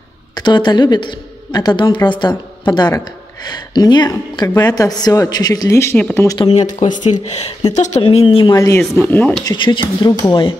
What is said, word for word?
Кто это любит, этот дом просто подарок. Мне как бы это все чуть-чуть лишнее, потому что у меня такой стиль не то что минимализм, но чуть-чуть другой.